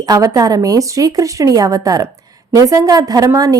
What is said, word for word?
అవతారమే శ్రీకృష్ణుని అవతారం. నిజంగా ధర్మాన్ని